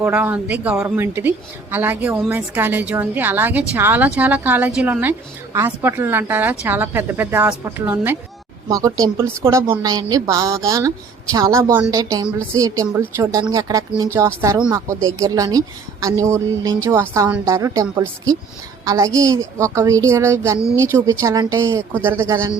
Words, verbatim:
కూడా ఉంది గవర్నమెంట్ది, అలాగే ఉమెన్స్ కాలేజీ ఉంది, అలాగే చాలా చాలా కాలేజీలు ఉన్నాయి. హాస్పిటల్ అంటారా, చాలా పెద్ద పెద్ద హాస్పిటల్ ఉన్నాయి. మాకు టెంపుల్స్ కూడా ఉన్నాయండి, బాగా చాలా బాగుంటాయి టెంపుల్స్. ఈ టెంపుల్స్ చూడడానికి ఎక్కడెక్కడి నుంచి వస్తారు, మాకు దగ్గరలోని అన్ని ఊర్ల నుంచి వస్తూ ఉంటారు టెంపుల్స్కి. అలాగే ఒక వీడియోలో ఇవన్నీ చూపించాలంటే కుదరదు కదండి.